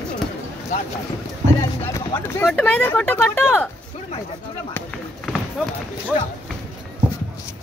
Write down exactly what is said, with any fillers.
కొట్టు మైదా కొట్టు కొట్టు